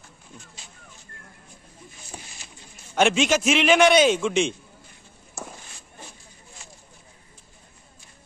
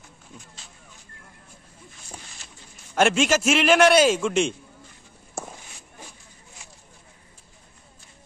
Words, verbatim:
अरे बी का थ्री लेना रे गुड्डी।